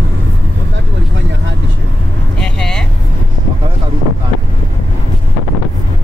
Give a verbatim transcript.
Wakati walifanya hadishi. Ehe. Wakaweka ruto kando.